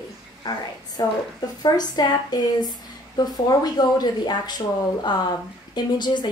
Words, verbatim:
Alright, so the first step is before we go to the actual um, images that